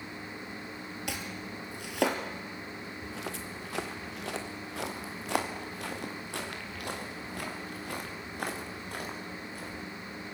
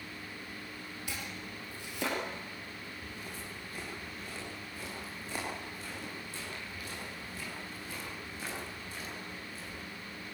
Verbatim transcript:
(no speech)